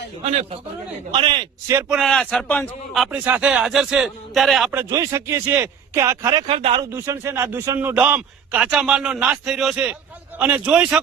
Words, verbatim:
અને અને શેરપુરાના સરપંચ આપણી સાથે હાજર છે ત્યારે આપણે જોઈ શકીએ છીએ કે આ ખરેખર દારૂ દૂષણ છે ને આ દૂષણનું ડમ કાચા માલનો નાશ થઈ રહ્યો છે અને જોઈ શકો